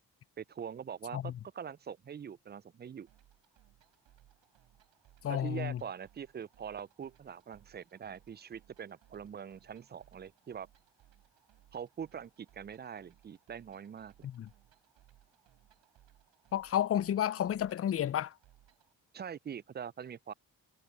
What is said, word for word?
ไปทวงก็บอกว่าก็ก็กำลังส่งให้อยู่กำลังส่งให้อยู่ส่งแล้วที่แย่กว่านะพี่คือพอเราพูดภาษาฝรั่งเศสไม่ได้พี่ชีวิตจะเป็นแบบพลเมืองชั้นสองเลยที่แบบเขาพูดฝรั่งอังกฤษกันไม่ได้เลยพี่ได้น้อยมากเลยเพราะเขาคงคิดว่าเขาไม่จำเป็นต้องเรียนปะใช่พี่เขาจะเขาจะมีความ